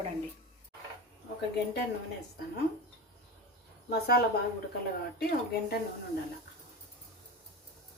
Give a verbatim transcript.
చూడండి ఒక గంట నూనె వేస్తాను. మసాలా బాగా ఉడకాలి కాబట్టి ఒక గంట నూనె ఉండాలి.